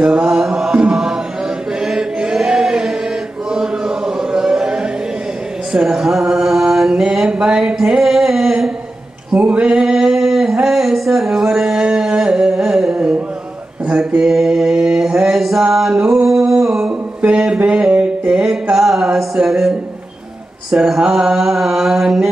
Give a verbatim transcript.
सरहाने बैठे हुए है सरवर, रखे है जानू पे बेटे का सर। सरहाने